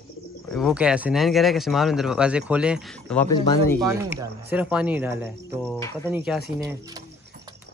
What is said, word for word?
वो क्या ऐसे नैन कह रहा है कि सिमार में दरवाजे खोले तो वापस बंद नहीं किए, सिर्फ पानी डाला है। तो पता नहीं क्या सीन है।